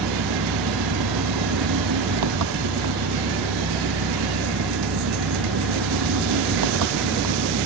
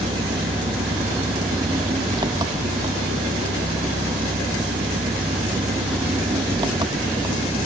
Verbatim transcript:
(no speech)